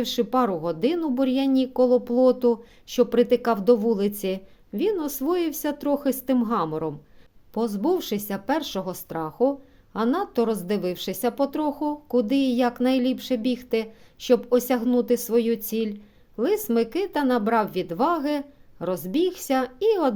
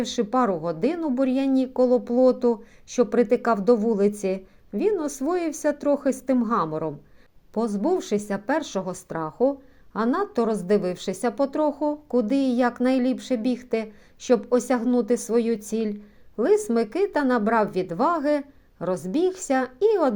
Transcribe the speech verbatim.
Провівши пару годин у бур'яні коло плоту, що притикав до вулиці, він освоївся трохи з тим гамором. Позбувшися першого страху, а надто роздивившися потроху, куди і як найліпше бігти, щоб осягнути свою ціль, Лис Микита набрав відваги, розбігся і